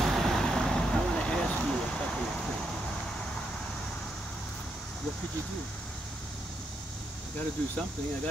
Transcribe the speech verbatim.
I want to ask you a couple of things. What could you do? I got to do something. I got